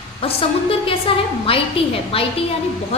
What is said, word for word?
और समुद्र कैसा है? माइटी है। माइटी यानी बहुत